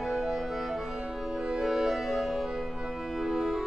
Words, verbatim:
(no speech)